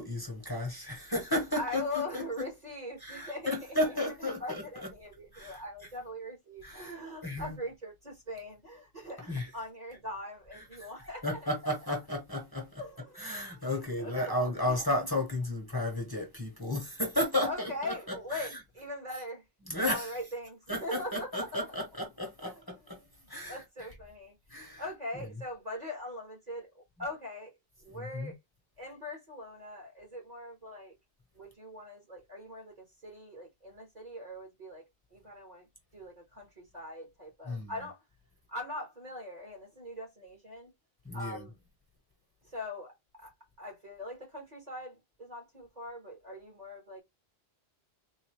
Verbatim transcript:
you some cash. I will receive. I will definitely receive a free trip to Spain on your dime if you want. Okay, let, I'll I'll start talking to the private jet people. Okay, wait, even better. All the right things. That's so funny. Okay, so budget unlimited. Okay, we're in Barcelona. Is it more of like, would you want to like, are you more of like a city, like in the city, or would it be like you kind of want to do like a countryside type of? Mm. I don't. I'm not familiar. Again, this is a new destination. Yeah. Um, so I feel like the countryside is not too far, but are you more of like